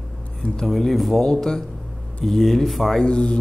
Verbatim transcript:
Então ele volta e ele faz